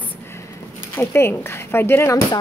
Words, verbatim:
I think. If I didn't, I'm sorry.